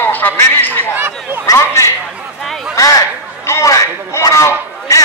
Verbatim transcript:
Benissimo, pronti? tre, due, uno, via!